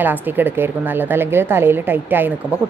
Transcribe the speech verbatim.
elastic എടുക്കുകയായിരിക്കും നല്ലത്, അല്ലെങ്കിൽ തലയിൽ ടൈറ്റായി നിൽക്കുമ്പോൾ